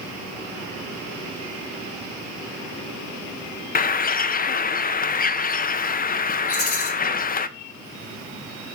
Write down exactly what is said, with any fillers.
(no speech)